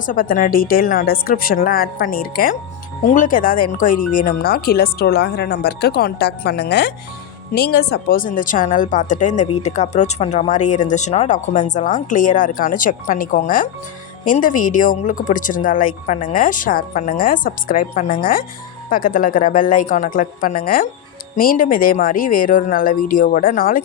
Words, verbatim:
கோர்ஸை பற்றின டீட்டெயில் நான் டிஸ்கிரிப்ஷனில் ஆட் பண்ணியிருக்கேன். உங்களுக்கு ஏதாவது என்கொயரி வேணும்னா கீழே ஸ்க்ரோல் ஆகிற நம்பருக்கு காண்டாக்ட் பண்ணுங்கள். நீங்கள் சப்போஸ் இந்த சேனல் பார்த்துட்டு இந்த வீட்டுக்கு அப்ரோச் பண்ணுற மாதிரி இருந்துச்சுன்னா டாக்குமெண்ட்ஸ் எல்லாம் கிளியராக இருக்கான்னு செக் பண்ணிக்கோங்க. இந்த வீடியோ உங்களுக்கு பிடிச்சிருந்தா லைக் பண்ணுங்கள், ஷேர் பண்ணுங்கள், சப்ஸ்கிரைப் பண்ணுங்கள், பக்கத்தில் இருக்கிற பெல் ஐக்கானை கிளிக் பண்ணுங்கள். மீண்டும் இதே மாதிரி வேறொரு நல்ல வீடியோவோட நாளைக்கு